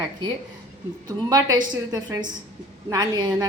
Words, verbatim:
ಹಾಕಿ ತುಂಬ ಟೇಸ್ಟ್ ಇರುತ್ತೆ ಫ್ರೆಂಡ್ಸ್. ನಾನು